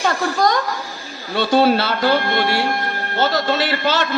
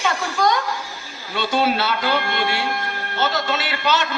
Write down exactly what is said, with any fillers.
ঠাকুরপো নতুন নাটক নদী পদধ্বনির পাঠ